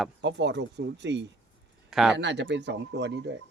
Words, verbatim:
เพราะ Ford หกศูนย์สี่น่าจะเป็นสองตัวนี้ด้วย